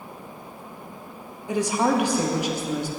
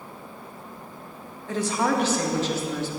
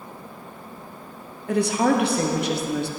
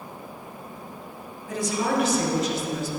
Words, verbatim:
It is hard to say which is the most